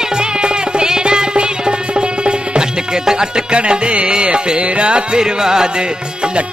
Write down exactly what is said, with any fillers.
अटके ते अटकण दे फेरा फिरवा दे।